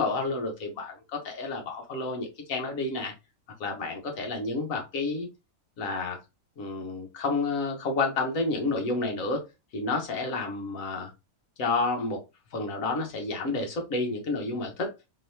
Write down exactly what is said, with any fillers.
follow được thì bạn có thể là bỏ follow những cái trang đó đi nè, hoặc là bạn có thể là nhấn vào cái là, ừm, không, ơ, không quan tâm tới những nội dung này nữa, thì nó sẽ làm, ờ, cho một phần nào đó nó sẽ giảm đề xuất đi những cái nội dung bạn thích.